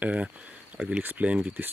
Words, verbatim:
uh, I will explain with this